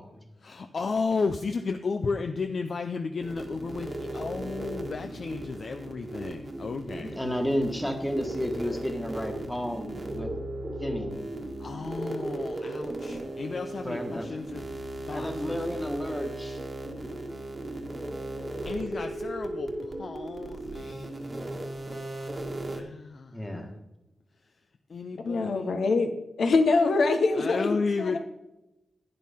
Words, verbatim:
Oh, so you took an Uber and didn't invite him to get in the Uber with you? Oh, that changes everything. Okay. And I didn't check in to see if he was getting a ride home with Kimmy. Oh, ouch. Anybody else have any questions? I have million alerts. And he's got cerebral palsy. Yeah. Anybody? I know, right? I know, right? I don't even...